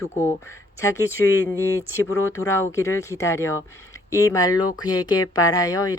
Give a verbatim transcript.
두고 자기 주인이 집으로 돌아오기를 기다려 이 말로 그에게 말하여